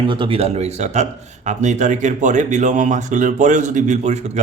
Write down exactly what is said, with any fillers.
আইনগত বিধান রয়েছে, অর্থাৎ আপনি এই তারিখের পরে বিলম্ব মাসুলের পরেও যদি বিল পরিশোধ